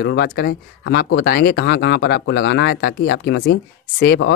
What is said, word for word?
ज़रूर वॉच करें। हम आपको बताएंगे कहाँ कहाँ पर आपको लगाना है ताकि आपकी मशीन सेफ और